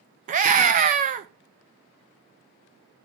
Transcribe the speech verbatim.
(no speech)